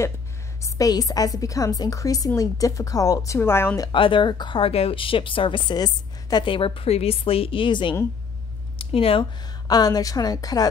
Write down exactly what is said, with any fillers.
space as it becomes increasingly difficult to rely on the other cargo ship services that they were previously using. You know, um, they're trying to cut out